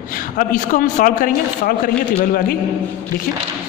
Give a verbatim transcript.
अब इसको हम सॉल्व करेंगे, सॉल्व करेंगे तो वैल्यू आ गई, देखिए